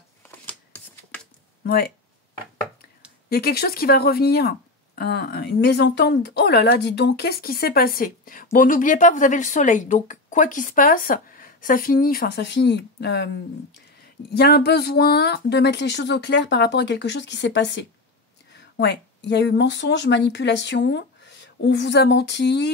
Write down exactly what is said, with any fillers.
Ouais. Il y a quelque chose qui va revenir. Un, une mésentente. Oh là là, dis donc, qu'est-ce qui s'est passé? Bon, n'oubliez pas, vous avez le soleil. Donc, quoi qu'il se passe, ça finit. Enfin, ça finit. Euh, il y a un besoin de mettre les choses au clair par rapport à quelque chose qui s'est passé. Ouais. Il y a eu mensonge, manipulation. On vous a menti.